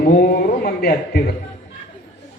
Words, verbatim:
ಮೂರು ಮಂದಿ ಹತ್ತಿದ್ರು.